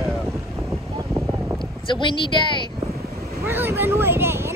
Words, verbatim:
It's a windy day. Really windy day.